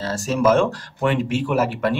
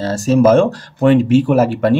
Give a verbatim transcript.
Same भयो। Point B को लागि पनि